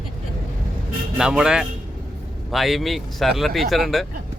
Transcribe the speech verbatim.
നമ്മുടെ ഭൈമി ശരള ടീച്ചറുണ്ട്,